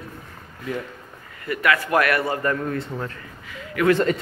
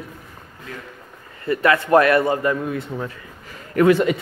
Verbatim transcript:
Yeah. That's why I love that movie so much. It was. It